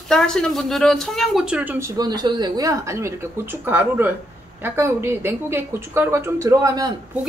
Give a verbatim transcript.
하시는 분들은 청양고추를 좀 집어넣으셔도 되고요. 아니면 이렇게 고춧가루를, 약간 우리 냉국에 고춧가루가 좀 들어가면 보기